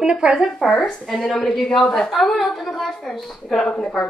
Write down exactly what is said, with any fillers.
Open the present first, and then I'm going to give y'all the... I want to open the cards first. You're going to open the card.